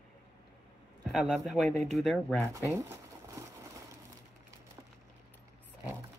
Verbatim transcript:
I love the way they do their wrapping. So